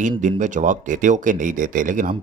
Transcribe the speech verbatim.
तीन दिन में जवाब देते हो कि नहीं देते, लेकिन हम